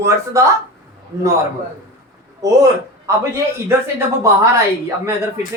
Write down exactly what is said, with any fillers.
Towards the normal. और अब ये इधर से जब बाहर आएगी, अब मैं इधर फिर से